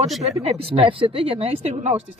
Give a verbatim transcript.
Οπότε πρέπει να επισπεύσετε για να είστε γνώστης.